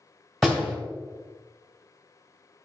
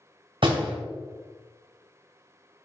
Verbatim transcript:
(no speech)